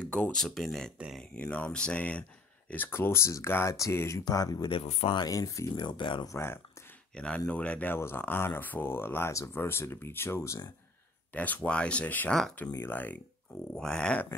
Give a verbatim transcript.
goats up in that thing. You know what I'm saying? As close as God tells you probably would ever find in female battle rap. And I know that that was an honor for Eliza Versa to be chosen. That's why it's a shock to me. Like, what happened?